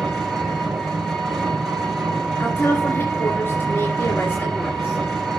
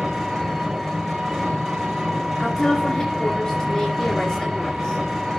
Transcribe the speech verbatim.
I'll telephone headquarters to make the arrest at once.